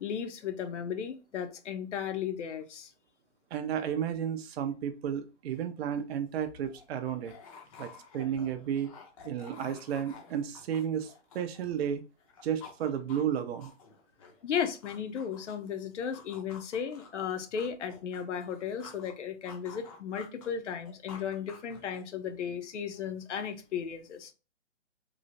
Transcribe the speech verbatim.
leaves with a memory that's entirely theirs. And I imagine some people even plan entire trips around it, like spending a week in Iceland and saving a special day just for the Blue Lagoon. Yes, many do. Some visitors even say uh, stay at nearby hotels so they ca- can visit multiple times, enjoying different times of the day, seasons, and experiences.